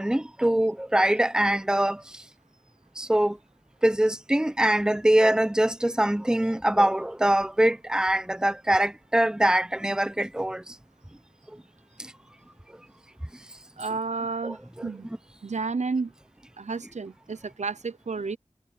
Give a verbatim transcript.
to pride and uh, so persisting, and there are just something about the wit and the character that never get old. Uh, Jan and Huston is a classic for reason.